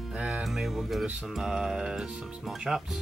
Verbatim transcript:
and maybe we'll go to some uh, some small shops.